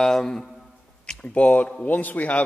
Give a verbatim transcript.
Um, but once we have